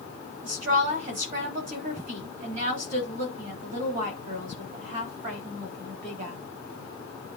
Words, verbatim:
Estralla had scrambled to her feet and now stood looking at the little white girls with a half-frightened look in her big eyes.